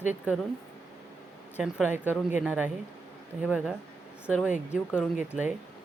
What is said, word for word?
मिश्रित करून छान फ्राय करून घेणार आहे. तर हे बघा सर्व एकजीव करून घेतलं आहे.